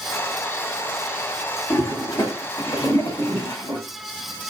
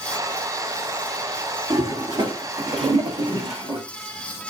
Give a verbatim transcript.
(no speech)